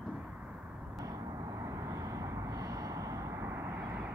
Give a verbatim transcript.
(no speech)